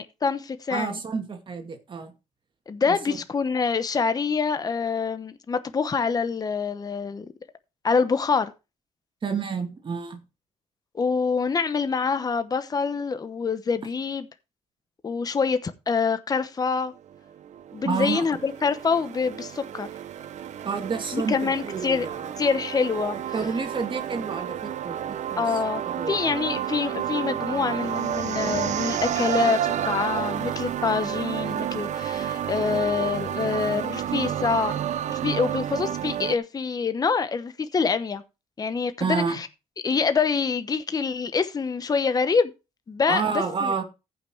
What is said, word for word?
آه، صنف. صنف حادق، آه، ده بالضبط. بتكون شعرية آمم، مطبوخة على ال ال على البخار. تمام، آه. ونعمل معاها بصل وزبيب وشوية آآ قرفة، بنزينها آه. بالقرفة وب بالسكر. آه، ده دي الصنف كمان الحلو كتير ده. كتير حلوة. التوليفة دي حلوة على فكرة، بتحمص. آه، في آه. يعني في في مجموعة من من من الأكلات والطعام مثل الطاجين، مثل آآ آآ الرفيسة، في وبالخصوص في في نوع الرفيسة العميا، يعني يقدر آه. يقدر يجيكِ الاسم شوية غريب ب آه، بس آه.